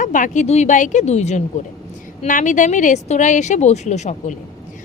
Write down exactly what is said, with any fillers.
বাকি দুই বাইকে দুইজন করে। নামি দামি রেস্তোরাঁয় এসে বসলো সকলে।